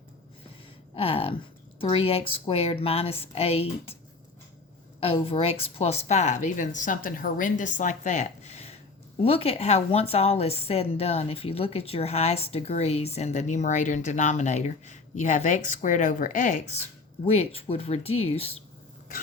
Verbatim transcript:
um, three x squared minus eight over x plus five, even something horrendous like that. Look at how once all is said and done, if you look at your highest degrees in the numerator and denominator, you have x squared over x, which would reduce